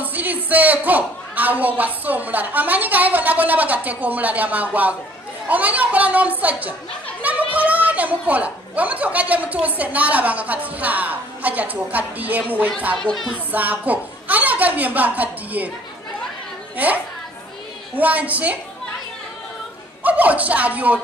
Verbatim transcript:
Zirizeeko awo wasa omulala amanyi gaye bonna bonna bagatteko omulala amangu ago omanyi okola n'omusajja nemukola nemukola wamutuuka gye mutuuse n'alabanga kati ha hajja tuuka ddiyemu weetaaga okuzzaako ani agambye mba nkaddiyeemu eh wanje oba okyali